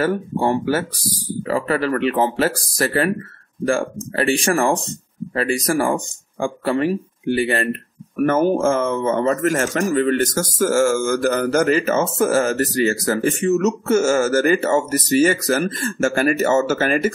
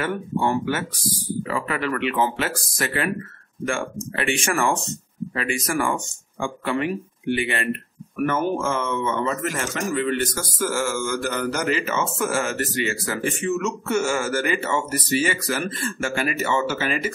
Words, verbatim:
complex, octahedral metal complex. Second, the addition of addition of upcoming ligand. Now uh, what will happen, we will discuss uh, the, the rate of uh, this reaction. If you look uh, the rate of this reaction, the kinetic or the kinetics